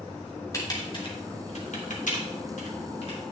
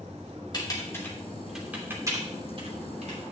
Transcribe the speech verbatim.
(no speech)